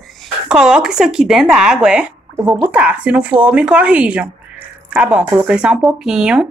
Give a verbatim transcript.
Coloca isso aqui dentro da água, é? Eu vou botar. Se não for, me corrijam. Tá bom, coloquei só um pouquinho.